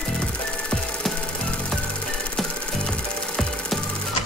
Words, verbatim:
(no speech)